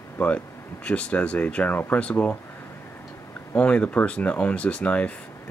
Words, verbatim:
but just as a general principle, only the person that owns this knife